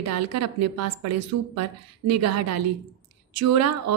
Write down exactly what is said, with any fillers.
डालकर अपने पास पड़े सूप पर निगाह डाली। चोरा और